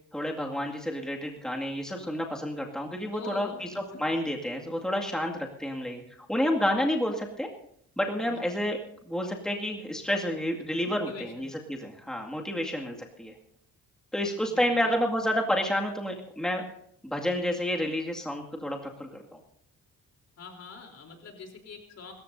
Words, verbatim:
थोड़े भगवान जी से रिलेटेड गाने ये सब सुनना पसंद करता हूँ क्योंकि वो थोड़ा ओह! पीस ऑफ माइंड देते हैं, वो थोड़ा शांत रखते हैं हम लिए। उन्हें हम गाना नहीं बोल सकते, बट उन्हें हम ऐसे बोल सकते हैं कि स्ट्रेस रि रिलीवर होते हैं ये मोटिवेशन। सब चीज़ें। हाँ, मोटिवेशन मिल सकती है। तो इस उस टाइम में अगर मैं बहुत ज़्यादा परेशान हूँ तो मैं मैं भजन जैसे ये रिलीजियस सॉन्ग को थोड़ा प्रेफ़र करता हूँ। हाँ, हाँ, मतलब जैसे कि एक सॉन्ग